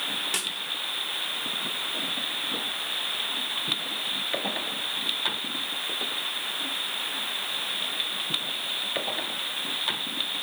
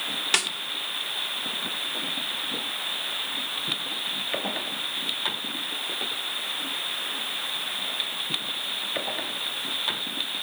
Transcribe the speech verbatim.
(no speech)